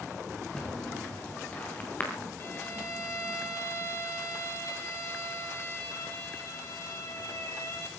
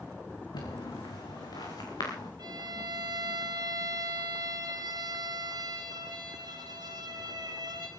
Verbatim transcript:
(no speech)